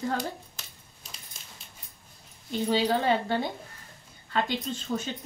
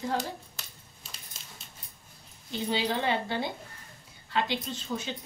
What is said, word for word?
দিতে হবে। এই হয়ে গেল এক গানে। হাতে একটু সর্ষের